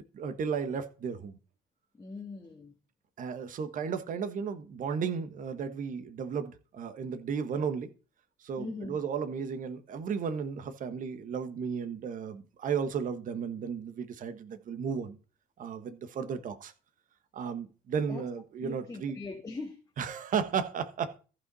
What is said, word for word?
uh, till I left their home. Mm. Uh, so kind of kind of you know bonding uh, that we developed uh, in the day one only. So it was all amazing, and everyone in her family loved me, and uh, I also loved them. And then we decided that we'll move on uh, with the further talks. Um, then That's uh, you know absolutely three great.